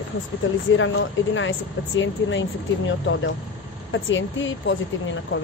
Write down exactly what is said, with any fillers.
Hospitalizirano единайсет пациjenти на инфективниот одел. Пациjenти позитивни на ковид